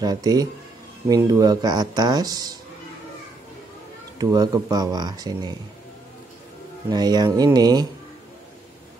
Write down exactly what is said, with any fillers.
Berarti min dua ke atas, dua ke bawah sini. Nah yang ini